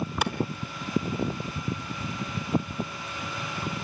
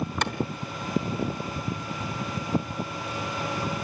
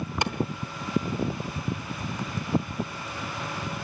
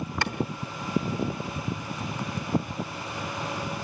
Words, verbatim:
(no speech)